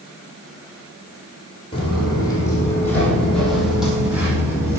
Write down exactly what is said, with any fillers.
(no speech)